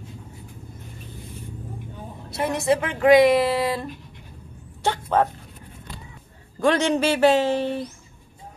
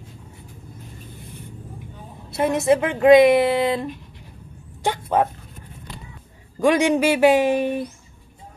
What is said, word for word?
Chinese evergreen. Jackpot. Golden baby.